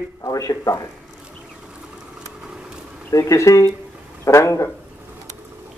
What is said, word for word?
आवश्यकता है। तो किसी रंग